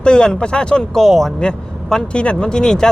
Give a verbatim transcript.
เตือนประชาชนก่อนเนี่ยวันที่นั้นวันที่นี้จะ